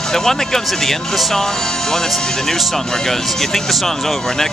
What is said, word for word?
The one that comes at the end of the song, the one that's the new song where it goes, you think the song's over, and then it